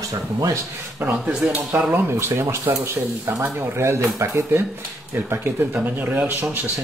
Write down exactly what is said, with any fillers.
mostrar cómo es. Bueno, antes de montarlo me gustaría mostraros el tamaño real del paquete. El paquete, el tamaño real son sesenta